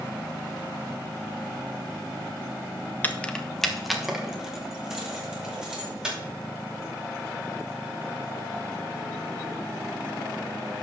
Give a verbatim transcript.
(no speech)